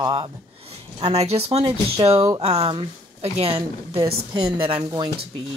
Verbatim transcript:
job. And I just wanted to show, um, again, this pin that I'm going to be